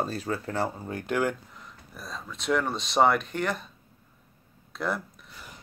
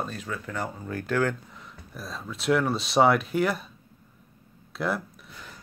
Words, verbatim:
Needs ripping out and redoing. Uh, return on the side here. Okay.